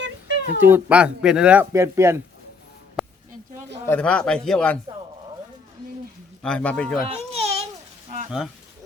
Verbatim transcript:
ฉันจูดมาเปลี่ยนแล้วเปลี่ยนเปลี่ยนไปเถอะพระไปเที่ยวกันมามาไปชวนฮะ